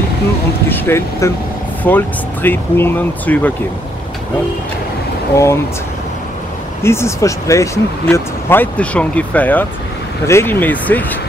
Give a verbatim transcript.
und gestellten Volkstribunen zu übergeben. Ja. Und dieses Versprechen wird heute schon gefeiert, regelmäßig